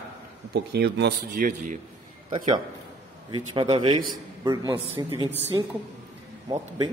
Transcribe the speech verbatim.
um pouquinho do nosso dia a dia. Tá aqui, ó, vítima da vez, Burgman cento e vinte e cinco, moto bem